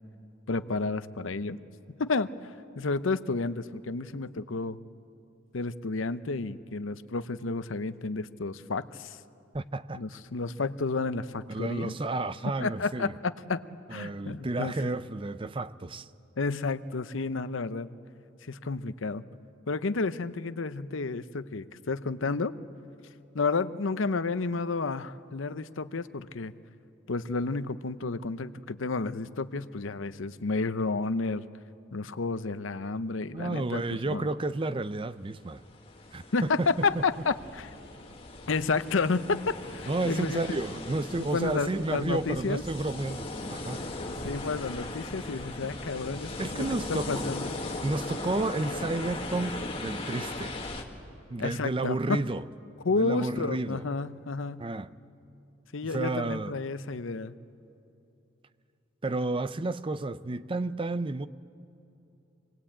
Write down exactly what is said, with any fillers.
preparadas para ello. Y sobre todo estudiantes, porque a mí sí me tocó ser estudiante y que los profes luego se avienten de estos facts. Los, los factos van en la factoría. Los, ajá, sí. El tiraje de, de factos. Exacto, sí, no, la verdad, sí es complicado. Pero qué interesante, qué interesante esto que, que estás contando. La verdad, nunca me había animado a leer distopias porque, pues, el único punto de contacto que tengo en las distopias, pues ya ves, es Maze Runner, los Juegos del Hambre y la No, neta, güey, pues yo no. creo que es la realidad misma. Exacto. No, es en serio. No estoy, o Bueno, sea, sí las, me las río, pero no noticias, estoy bromeando. Ajá. sí, para las noticias y dices, ah, cabrón, ¿esto Es que qué le nos está tocó, pasando? nos tocó el cyberpunk del triste, del, del Exacto. aburrido, del Justo, aburrido. ajá, ajá. Ah, Sí, o yo, yo también sea, traía esa idea. pero así las cosas, ni tan tan, ni muy